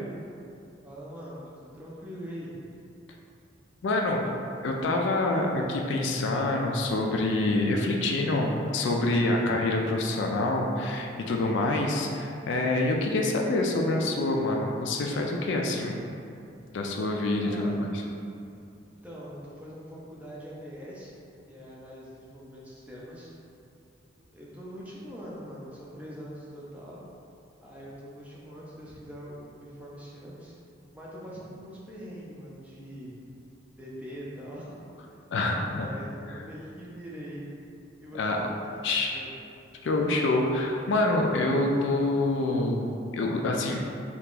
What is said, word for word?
Fala, mano, tudo tranquilo e aí? Mano, eu tava aqui pensando sobre, refletindo sobre a carreira profissional e tudo mais, é, e eu queria saber sobre a sua, mano. Você faz o que assim, da sua vida e tudo mais? Então, eu tô fazendo faculdade A B S, que é Análise e Desenvolvimento de Sistemas. Eu tô no último ano, mano, são três anos no total. Aí eu tô no último ano, se Deus quiser eu me formo esse ano. Mas tô passando por uns perrengues, mano, de bebê e tal. Mas vamos ver o que que vira aí. E você, o Ah, que que você tá fazendo? show, show. Mano, eu tô, eu, assim.